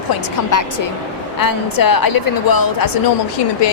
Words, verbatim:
point to come back to. And uh, I live in the world as a normal human being.